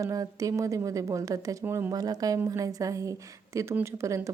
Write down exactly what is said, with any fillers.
ते मध्ये मध्ये बोलतात, त्याच्यामुळे मला काय म्हणायचं आहे ते तुमच्यापर्यंत